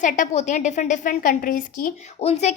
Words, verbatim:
setup होती हैं different different countries की, उनसे